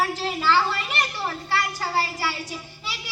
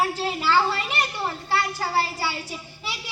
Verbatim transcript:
જે ના હોય ને તો અંધકાર છવાઈ જાય છે.